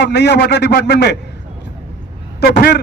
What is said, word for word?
नहीं है water department में, तो फिर